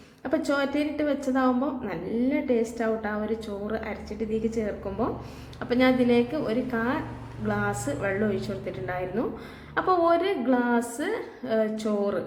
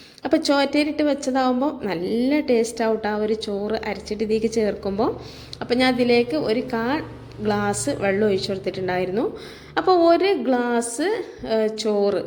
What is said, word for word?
അപ്പോൾ ചോറ്റയിലിട്ട് വെച്ചതാകുമ്പോൾ നല്ല ടേസ്റ്റ് ആവും ആ ഒരു ചോറ് അരച്ചിട്ട് ഇതിലേക്ക് ചേർക്കുമ്പോൾ. അപ്പോൾ ഞാൻ അതിലേക്ക് ഒരു കാ ഗ്ലാസ് വെള്ളം ഒഴിച്ചു കൊടുത്തിട്ടുണ്ടായിരുന്നു. അപ്പോൾ ഒരു ഗ്ലാസ് ചോറ്